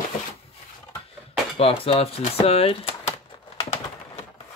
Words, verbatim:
Box off to the side.